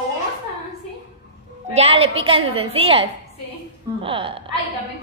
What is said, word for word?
¿Sí? ¿Ya le pican sus encías? Sí. Ah. Ay, ya me